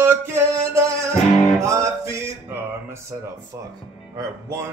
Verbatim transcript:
Looking at my feet. Oh, I messed that up. Fuck. All right, one.